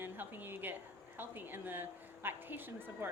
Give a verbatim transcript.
and helping you get healthy, and the lactation support